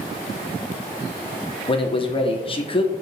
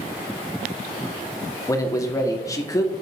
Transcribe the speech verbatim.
When it was ready, she could